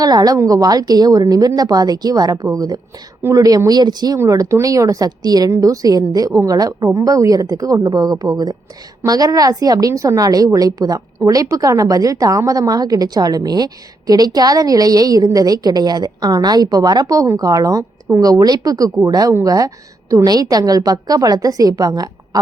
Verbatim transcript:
உங்களால் உங்கள் வாழ்க்கையை ஒரு நிமிர்ந்த பாதைக்கு வரப்போகுது. உங்களுடைய முயற்சி, உங்களோட துணையோட சக்தி ரெண்டும் சேர்ந்து உங்களை ரொம்ப உயரத்துக்கு கொண்டு போக போகுது. மகர ராசி அப்படின்னு சொன்னாலே உழைப்பு தான். உழைப்புக்கான பதில் தாமதமாக கிடைச்சாலுமே கிடைக்காத நிலையே இருந்ததே கிடையாது. ஆனால் இப்போ வரப்போகும் காலம் உங்கள் உழைப்புக்கு கூட உங்கள் துணை தங்கள் பக்க பலத்தை சேர்ப்பாங்க.